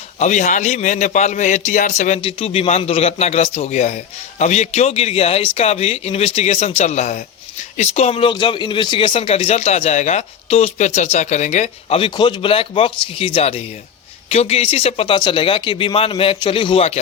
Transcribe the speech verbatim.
अभी हाल ही में नेपाल में A T R seventy two विमान दुर्घटनाग्रस्त हो गया है। अब ये क्यों गिर गया है इसका अभी इन्वेस्टिगेशन चल रहा है। इसको हम लोग जब इन्वेस्टिगेशन का रिजल्ट आ जाएगा तो उस पर चर्चा करेंगे। अभी खोज ब्लैक बॉक्स की जा रही है, क्योंकि इसी से पता चलेगा कि विमान में एक्चुअली हुआ क्या।